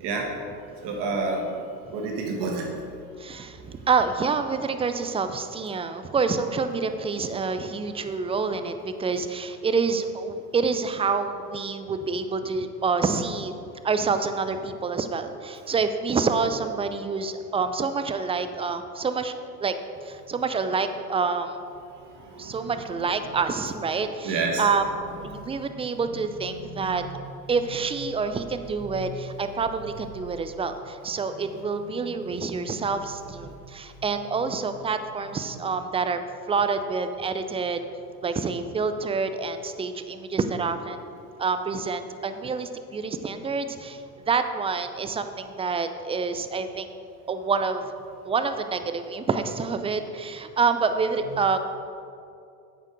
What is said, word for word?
Yeah. So, uh, what do you think about that? Uh, yeah, with regards to self-esteem, of course, social media plays a huge role in it because it is it is how we would be able to uh, see ourselves and other people as well. So if we saw somebody who's um so much alike, uh, so much like so much alike um so much like us, right? Yes. Um, we would be able to think that if she or he can do it, I probably can do it as well. So it will really raise your self esteem. And also, platforms um, that are flooded with edited, like say, filtered and staged images that often uh, present unrealistic beauty standards. That one is something that is, I think, one of one of the negative impacts of it. Um, but with uh,